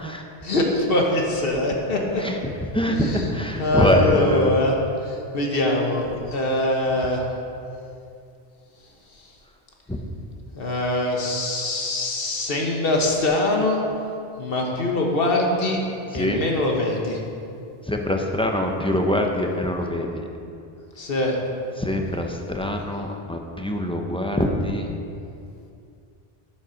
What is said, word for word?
Può essere. Allora, vediamo. Uh, uh, sembra strano, ma più lo guardi sì. e meno lo vedi. Sembra strano, ma più lo guardi e meno lo vedi. Sì. Sembra strano, ma più lo guardi